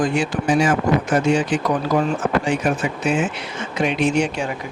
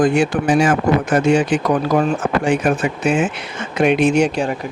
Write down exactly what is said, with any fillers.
तो ये तो मैंने आपको बता दिया कि कौन कौन अप्लाई कर सकते हैं, क्राइटेरिया क्या रखें।